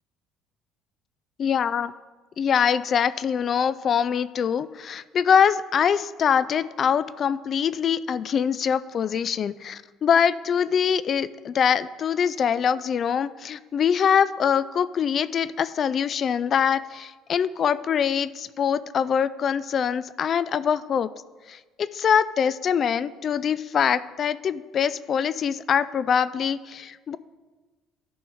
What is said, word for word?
Yeah, yeah, exactly. You know, for me too, because I started out completely against your position, but through the it, that through these dialogues, you know, we have uh, co-created a solution that incorporates both our concerns and our hopes. It's a testament to the fact that the best policies are probably